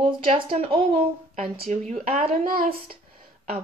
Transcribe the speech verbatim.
was just an oval until you add a nest.